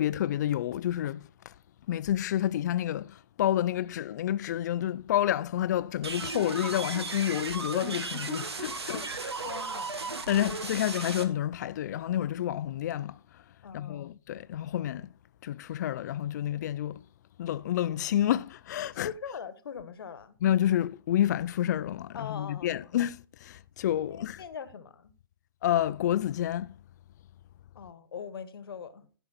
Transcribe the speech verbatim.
别特别的油，就是每次吃它底下那个包的那个纸，那个纸已经就包两层，它就要整个都透了，就一直在往下滴油，就是油到这个程度。但是最开始还是有很多人排队，然后那会儿就是网红店嘛，然后对，然后后面就出事儿了，然后就那个店就冷冷清了。出事儿了？出什么事儿了？没有，就是吴亦凡出事儿了嘛，然后那个店、哦、就店叫什么？呃，国子监。哦，我没听说过。